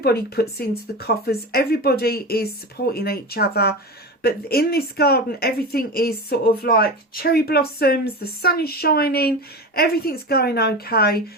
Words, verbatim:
everybody puts into the coffers. Everybody is supporting each other. But in this garden, everything is sort of like cherry blossoms. The sun is shining. Everything's going okay.